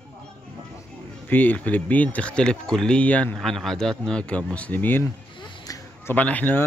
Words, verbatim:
في الفلبين تختلف كليا عن عاداتنا كمسلمين. طبعا احنا